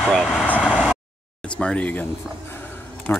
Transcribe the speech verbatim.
problems. It's Marty again from North